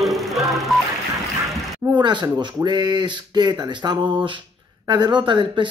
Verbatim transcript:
Muy buenas amigos culés, ¿qué tal estamos? La derrota del P S